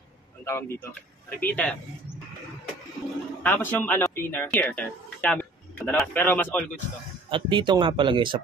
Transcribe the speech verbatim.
ang tawag dito, repeater. Tapos yung ano, cleaner here. Dami. Pero mas all goods to. At dito nga pala guys, sa